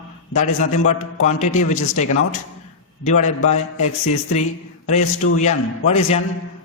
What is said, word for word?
that is nothing but quantity which is taken out, divided by x is three raised to n. What is n?